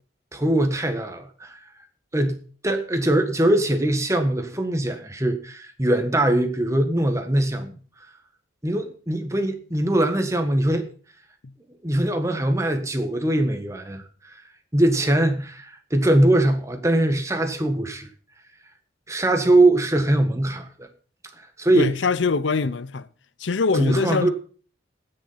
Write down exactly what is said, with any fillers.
投入太大了，呃，但呃就而就而且这个项目的风险是远大于比如说诺兰的项目。你诺你不你你诺兰的项目，你说你说那奥本海默卖了九个多亿美元啊，你这钱得赚多少啊？但是沙丘不是，沙丘是很有门槛的，所对，以沙丘有观影门槛。其实我觉主创得像